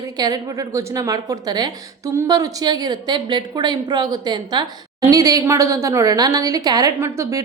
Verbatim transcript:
Carrot beetroot ಗೊಜ್ಜನ್ನ ಮಾಡಿಕೊಡ್ತಾರೆ. ತುಂಬ ರುಚಿಯಾಗಿರುತ್ತೆ, ಬ್ಲಡ್ ಕೂಡ ಇಂಪ್ರೂವ್ ಆಗುತ್ತೆ ಅಂತ. ಬನ್ನಿ ಇದು ಹೇಗೆ ಮಾಡೋದು ಅಂತ ನೋಡೋಣ. ನಾನಿಲ್ಲಿ ಕ್ಯಾರೆಟ್ ಮತ್ತು ಬೀಟ್